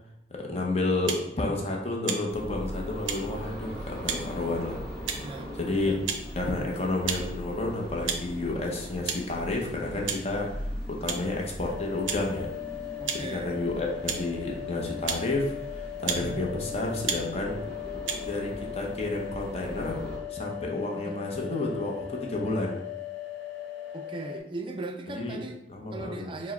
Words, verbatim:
ngambil bank satu untuk nutup bank satu memang gak karuan lah. Jadi karena ekonomi yang menurun, apalagi U S ngasih tarif, karena kan kita utamanya ekspornya udang ya. Jadi karena U S ngasih ngasih tarif, tarifnya besar, sedangkan dari kita kirim kontainer sampai uangnya masuk itu butuh waktu tiga bulan. Oke, ini berarti kan jadi, tadi kalau di ayat